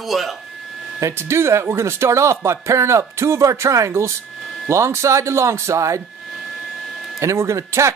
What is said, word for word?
well. And to do that, we're going to start off by pairing up two of our triangles, long side to long side, and then we're going to tack